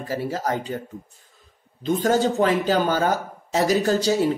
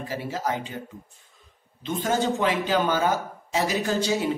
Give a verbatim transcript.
करेंगे I T R to. दूसरा जो पॉइंट है हमारा एग्रीकल्चर